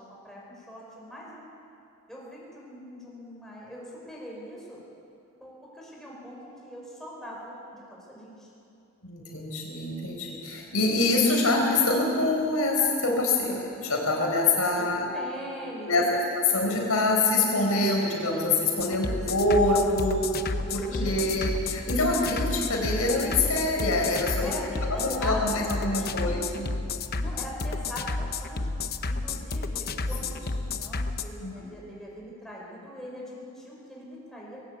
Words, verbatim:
uma praia com short, mas eu venho de, um, de uma... Eu superei isso porque eu cheguei a um ponto que eu só andava de calça jeans. Entendi, entendi. E, e isso já estando com esse seu parceiro? Já estava nessa, nessa situação de estar se escondendo, digamos assim, escondendo o corpo, porque... Então a crítica dele era bem séria, era só isso que ela não fala, mas como foi. Não, era pesado. Inclusive, ele havia me traído, ele admitiu que ele me traía